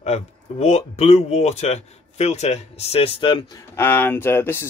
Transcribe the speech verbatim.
a wa blue water filter system, and uh, this is